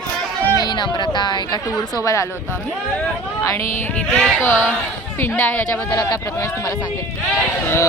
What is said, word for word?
मी नम्रता एका टूरसोबत आलो होतो आम्ही आणि इथे एक पिंड आहे त्याच्याबद्दल आता प्रथमेश तुम्हाला सांगते.